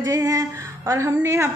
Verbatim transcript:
बजे हैं और हमने यहाँ